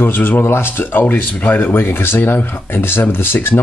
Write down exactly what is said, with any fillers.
It was one of the last oldies to be played at Wigan Casino in December the sixth,